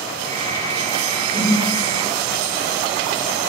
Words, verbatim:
(no speech)